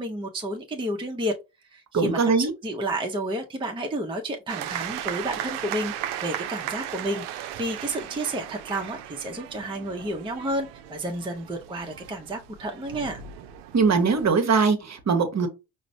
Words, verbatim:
mình một số những cái điều riêng biệt. Khi Cũng mà có cảm xúc lý. dịu lại rồi á, thì bạn hãy thử nói chuyện thẳng thắn với bạn thân của mình về cái cảm giác của mình. Vì cái sự chia sẻ thật lòng á, thì sẽ giúp cho hai người hiểu nhau hơn và dần dần vượt qua được cái cảm giác hụt hẫng đó nha. Nhưng mà nếu đổi vai mà một người